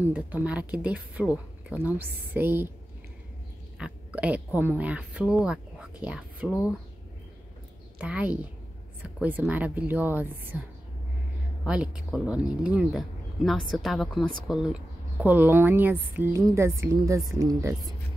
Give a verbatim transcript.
Ainda tomara que dê flor, que eu não sei a, é, como é a flor, a cor que é a flor. Tá aí, essa coisa maravilhosa. Olha que colônia linda. Nossa, eu tava com umas colônias lindas, lindas, lindas.